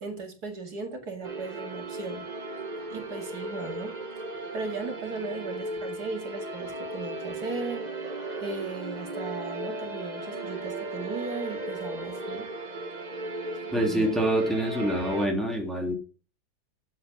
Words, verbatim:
Entonces pues yo siento que esa puede ser una opción. Y pues sí, igual, ¿no? Pero ya no pasó nada, igual descansé, hice las cosas que tenía que hacer, eh, hasta no terminé muchas cositas que tenía y pues ahora sí, Pues sí, súper todo bien. tiene su lado bueno, igual